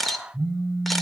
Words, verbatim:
(no speech)